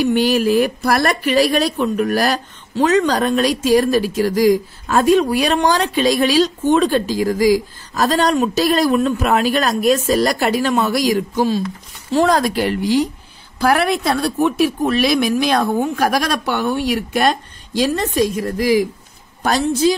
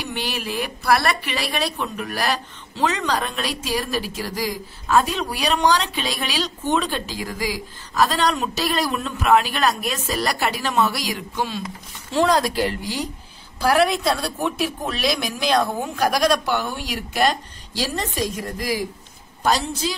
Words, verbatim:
மேலே பல கிளைகளை கொண்டுள்ள முள் மரங்களை தேர்ந்தெடுக்கிறது. அதில் உயரமான கிளைகளில் கூடு கட்டுகிறது. அதனால் முட்டைகளை உண்ணும் பிராணிகள் அங்கே செல்ல கடினமாக இருக்கும். மூணாவது கேள்வி, பறவை தனது கூட்டிற்கு உள்ளே மென்மையாகவும் கதகதப்பாகவும் இருக்க என்ன செய்கிறது? பஞ்சு